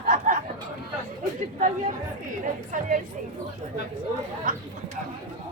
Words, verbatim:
Italian. Italian.